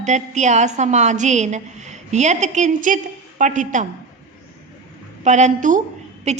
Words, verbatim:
पद्धत्या समाजेन यत् किंचित पठितम, परंतु